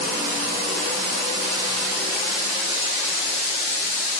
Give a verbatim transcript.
(no speech)